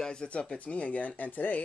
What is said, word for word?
Guys, what's up? It's me again, and today